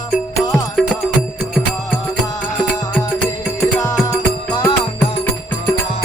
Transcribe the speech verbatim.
(no speech)